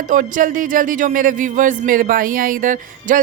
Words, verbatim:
और जल्दी जल्दी जो मेरे व्यूवर्स मेरे भाई हैं इधर जल्दी